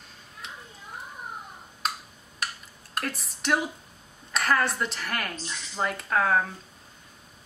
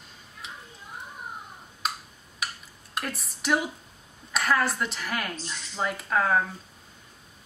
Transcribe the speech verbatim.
it still has the tang, like um,